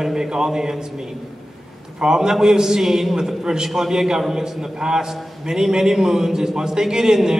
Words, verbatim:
to make all the ends meet. The problem that we have seen with the British Columbia governments in the past many, many moons is once they get in there,